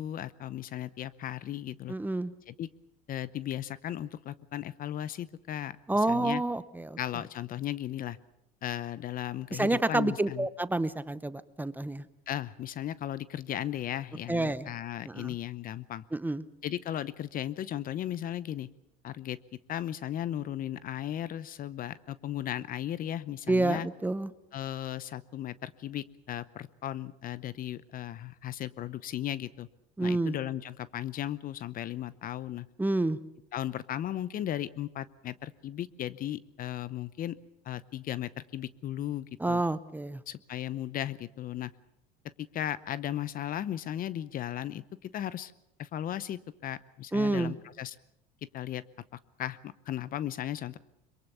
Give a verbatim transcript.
atau misalnya tiap hari gitu loh. Mhm. Jadi, eee, dibiasakan untuk lakukan evaluasi tuh, Kak. Misalnya Oh, oke kalau oke. contohnya ginilah, eee, dalam Misalnya Kakak kehidupan bikin misal kayak apa misalkan coba contohnya? Eh, misalnya kalau di kerjaan deh ya Oke, yang, eee, heeh, ini yang gampang. mhm. Jadi kalau dikerjain tuh contohnya misalnya gini, target kita misalnya nurunin air seba eee, penggunaan air ya Iya misalnya, betul. eee, satu meter kubik, eee, per ton, eee, dari, eee, hasil produksinya gitu. Nah itu Mmm. dalam jangka panjang tuh sampai lima tahun. Nah, Mmm. di tahun pertama mungkin dari empat meter kubik jadi, eee, mungkin, eee, tiga meter kubik dulu gitu, Oke. supaya mudah gitu. Nah, ketika ada masalah misalnya di jalan itu kita harus evaluasi tuh, Kak. Misalnya dalam Mmm. proses kita lihat apakah ma kenapa misalnya contoh